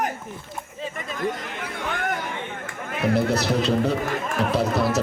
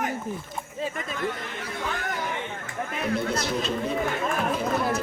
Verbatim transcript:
Penegak switch untuk empat